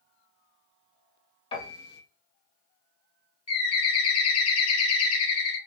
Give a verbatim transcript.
(no speech)